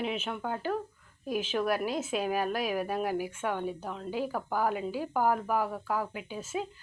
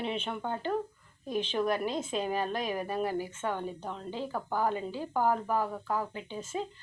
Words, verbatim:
నిమిషం పాటు ఈ షుగర్ని సేమియాల్లో ఈ విధంగా మిక్స్ అవనిద్దామండి. ఇక పాలండి, పాలు బాగా కాగపెట్టేసి